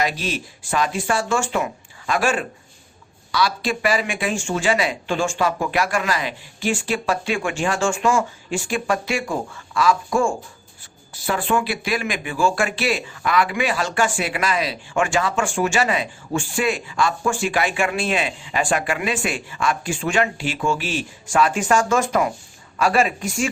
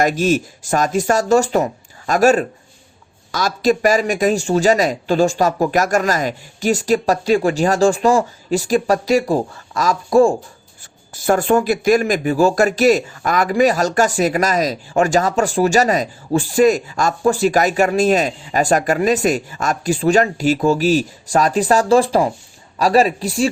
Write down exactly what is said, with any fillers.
आएगी। साथ ही साथ दोस्तों अगर आपके पैर में कहीं सूजन है तो दोस्तों आपको क्या करना है कि इसके पत्ते को, जी हाँ दोस्तों, इसके पत्ते को आपको सरसों के तेल में भिगो करके आग में हल्का सेकना है और जहां पर सूजन है उससे आपको सिकाई करनी है। ऐसा करने से आपकी सूजन ठीक होगी। साथ ही साथ दोस्तों अगर किसी